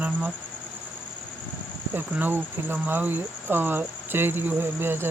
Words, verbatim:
એક નવું ફિલ્મ આવી જઈ રહ્યું છે બે હજાર